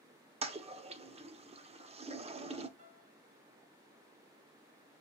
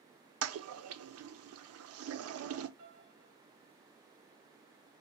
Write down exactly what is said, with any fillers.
(no speech)